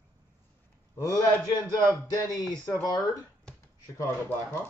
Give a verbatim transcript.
Legend of Denny Savard, Chicago Blackhawks.